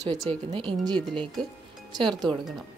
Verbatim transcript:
വെച്ചേക്കുന്ന ഇഞ്ചി ഇതിലേക്ക് ചേർത്ത് കൊടുക്കണം.